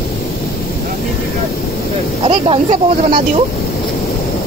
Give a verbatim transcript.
अरे ढंग से पोज बना दी हूँ।